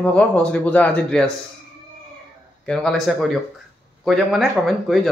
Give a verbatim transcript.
ভগৰ সৰস্বতী পূজা আজি ড্ৰেছ কেনেকুৱা লাগিছে কৈ দিয়ক কৈ দিয়ক মানে কমেণ্ট কৰি